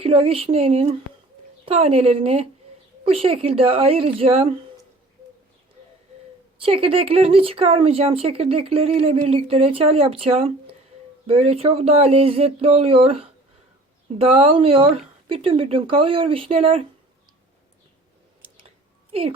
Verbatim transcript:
kilo vişnenin tanelerini bu şekilde ayıracağım. Çekirdeklerini çıkarmayacağım. Çekirdekleriyle birlikte reçel yapacağım. Böyle çok daha lezzetli oluyor. Dağılmıyor. Bütün bütün kalıyor vişneler.